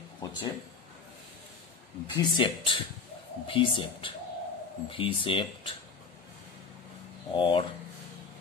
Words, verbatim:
হচ্ছে V shaped V shaped V shaped or